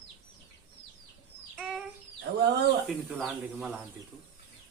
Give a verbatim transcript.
तिने तुला आणले की मला आणते तू